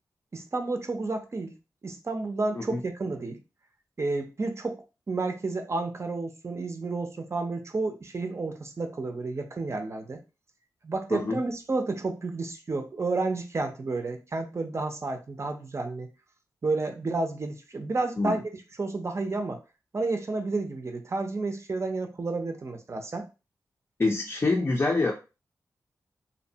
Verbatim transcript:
İstanbul'a çok uzak değil. İstanbul'dan Hı çok hı. yakın da değil. Eee, birçok merkezi Ankara olsun, İzmir olsun falan böyle çoğu şehrin ortasında kalıyor böyle yakın yerlerde. Bak Hı hı. deprem riski olarak da çok büyük risk yok. Öğrenci kenti böyle. Kent böyle daha sakin, daha düzenli. Böyle biraz gelişmiş. Birazcık daha Hımm. gelişmiş olsa daha iyi ama bana yaşanabilir gibi geliyor. Tercihimi Eskişehir'den yana kullanabilirdim mesela sen. Eskişehir güzel ya.